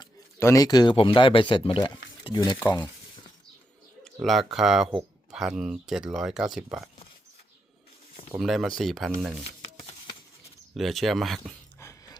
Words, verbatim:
ตอนนี้คือผมได้ใบเสร็จมาด้วยอยู่ในกล่องราคา หกพันเจ็ดร้อยเก้าสิบ บาทผมได้มา สี่พันหนึ่ง เหลือเชื่อมาก